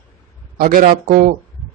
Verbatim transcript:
अगर आपको